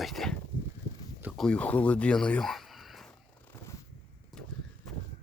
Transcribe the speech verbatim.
такою холодиною.